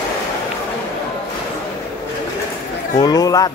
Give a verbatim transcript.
Puluh lat.